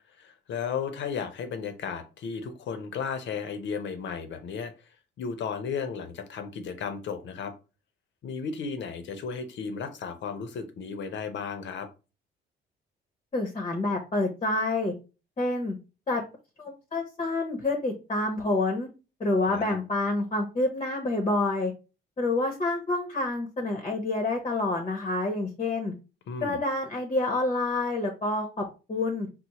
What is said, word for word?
แล้วถ้าอยากให้บรรยากาศที่ทุกคนกล้าแชร์ไอเดียใหม่ๆแบบเนี้ยอยู่ต่อเนื่องหลังจากทำกิจกรรมจบนะครับมีวิธีไหนจะช่วยให้ทีมรักษาความรู้สึกนี้ไว้ได้บ้างครับสื่อสารแบบเปิดใจ เช่นจัดประชุมสั้นๆเพื่อติดตามผล หรือว่าแบ่งครับปันความคืบหน้าบ่อยๆ หรือว่าสร้างช่องทางเสนอไอเดียได้ตลอดนะคะ อย่างเช่นอืมกระดานไอเดียออนไลน์แล้วก็ขอบคุณ